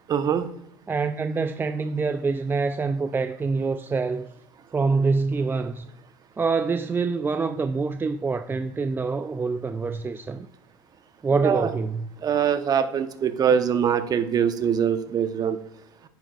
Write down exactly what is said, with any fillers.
Uh-huh. and understanding their business and protecting yourself from risky ones. Uh, this will one of the most important in the whole conversation. What Yeah, about you? uh, it happens because the market gives results based on